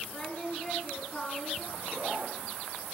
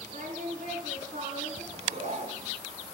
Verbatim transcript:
(no speech)